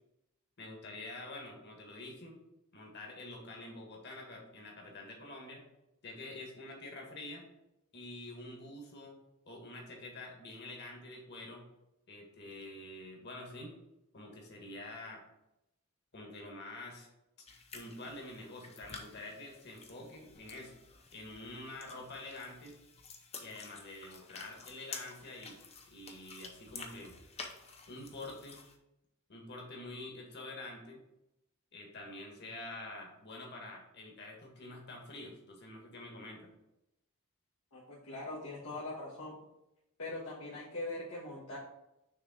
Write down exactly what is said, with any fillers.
Me gustaría, bueno, como te lo dije, montar el local en Bogotá, en la, cap- en la capital de Colombia, ya que es una tierra fría y un buzo o una chaqueta bien elegante de cuero, este, bueno, sí, como que sería como que lo más puntual de mi negocio. O sea, me gustaría que se enfoque en eso, en una ropa elegante y además de demostrar elegancia y, y así como que un porte, un porte muy exuberante, eh, también sea bueno para evitar estos climas tan fríos. Entonces, no sé qué me comentas. Ah, pues claro, tienes toda la razón, pero también hay que ver que montar